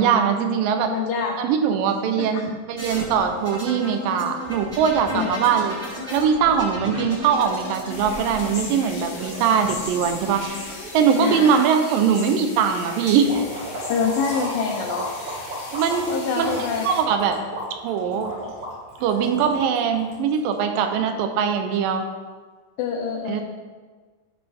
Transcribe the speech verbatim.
ยากนะจริง ๆ แล้วแบบมันยาก ตอนที่หนูอะไปเรียน ไปเรียนต่อโทที่อเมริกา หนูโคตรอยากกลับมาบ้านเลย แล้ววีซาของหนูมันบินเข้าออกอเมริกากี่รอบก็ได้ มันไม่ใช่เหมือนแบบวีซาเด็ก เจ วัน ใช่เปล่า แต่หนูก็บินมาไม่ได้ เพราะหนูไม่มีตังค์อะพี่ เออ ใช่ มันแพงอะเนาะ มัน มันเท่ากับแบบ โอ้โฮ ตั๋วบินก็แพง ไม่ใช่ตั๋วไปกลับด้วยนะ ตั๋วไปอย่างเดียว เออ ๆ ๆ